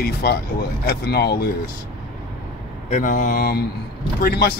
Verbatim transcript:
eighty-five, what ethanol is. And um, pretty much